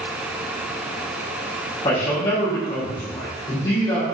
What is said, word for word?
I shall never recover tonight. Indeed, I